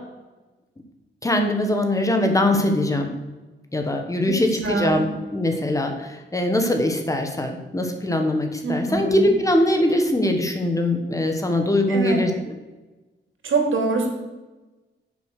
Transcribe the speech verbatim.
kendime zaman ayıracağım ve dans edeceğim ya da Ne yürüyüşe çıkacağım güzel. mesela. Eee, nasıl istersen, nasıl planlamak Hı istersen hı. gibi planlayabilirsin diye düşündüm. Eee, sana da uygun Evet. gelirse. Çok doğru s